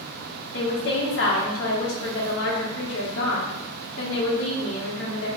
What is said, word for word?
They would stay inside until I whispered that the larger creature had gone. Then they would leave me and return to their